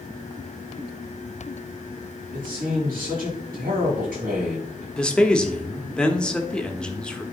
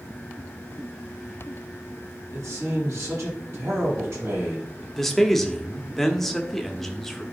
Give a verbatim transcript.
It seems such a terrible trade. Vespasian then set the engines for